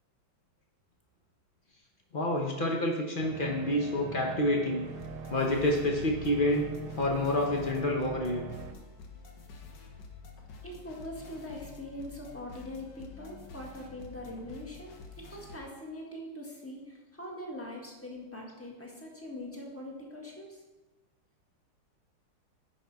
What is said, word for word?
Wow, historical fiction can be so captivating. Was it a specific event or more of a general overview? It focused to the experience of ordinary people caught up in the revolution. It was fascinating to see how their lives were impacted by such a major political shifts.